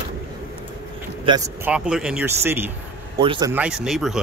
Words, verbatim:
that's popular in your city or just a nice neighborhood.